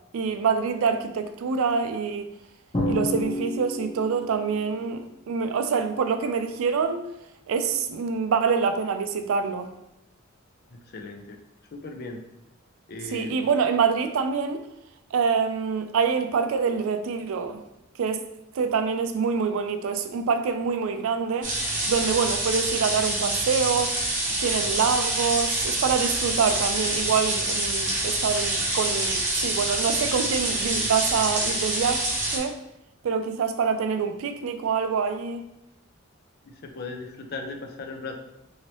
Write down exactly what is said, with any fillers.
Y Madrid de arquitectura y, y los edificios y todo también, me- o sea, por lo que me dijeron, es, mm, vale la pena visitarlo. Excelente, súper bien. Sí, y Eh, bueno, en Madrid también em, hay el Parque del Retiro, que este también es muy, muy bonito. Es un parque muy, muy grande, donde, bueno, puedes ir a dar un paseo, tienen lagos, es para disfrutar también. Igual mm, estar con, sí, bueno, no sé con quién vi- vas a ir de viaje, pero quizás para tener un picnic o algo ahí. y se puede disfrutar de pasar el rato.